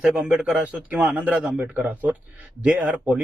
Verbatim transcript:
साहेब आंबेडकर असोत किंवा आनंदराज आंबेडकर असोत, दे आर